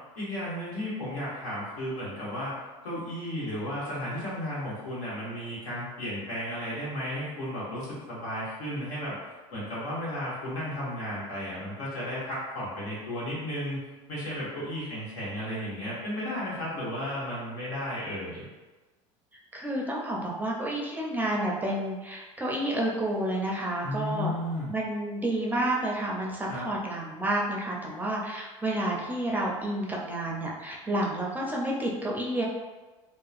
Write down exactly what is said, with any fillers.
อีกอย่างหนึ่งที่ผมอยากถามคือเหมือนกับว่าเก้าอี้หรือว่าสถานที่ทำงานของคุณน่ะมันมีการเปลี่ยนแปลงอะไรได้ไหมให้คุณแบบรู้สึกสบายขึ้นให้แบบเหมือนกับว่าเวลาคุณนั่งทำงานไปอะมันก็จะได้พักผ่อนไปในตัวนิดหนึ่งไม่ใช่แบบเก้าอี้แข็งๆอะไรอย่างเงี้ยเป็นไปได้ไหมครับหรือว่ามันไม่ได้เอ่ยคือต้องขอบอกว่าเก้าอี้ที่ทำงานเนี่ยเป็นเก้าอี้ Ergo เลยนะคะอืก็มมันดีมากเลยค่ะมันซัปพอร์ตครับหลังมากเลยค่ะแต่ว่าเวลาที่เราอินกับงานเนี่ยหลังเราก็จะไม่ติดเก้าอี้